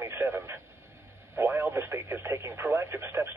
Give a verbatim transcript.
twenty-seventh. While the state is taking proactive steps